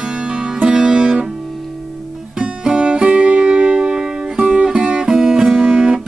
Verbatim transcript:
(no speech)